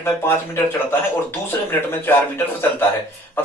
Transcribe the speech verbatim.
में पांच मीटर चढ़ता है और दूसरे मिनट में चार मीटर फिसलता है।